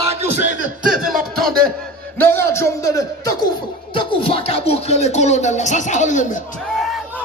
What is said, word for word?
Radio c'est de tête m'attendait. Ne radio me donne tant qu'on tant qu'on va caboucrer les colonels là, ça ça va le remettre.